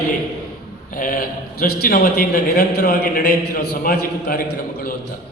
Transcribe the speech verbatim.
ಟ್ರಸ್ಟಿನ ವತಿಯಿಂದ ನಿರಂತರವಾಗಿ ನಡೆಯುತ್ತಿರುವ ಸಾಮಾಜಿಕ ಕಾರ್ಯಕ್ರಮಗಳು ಅಂತ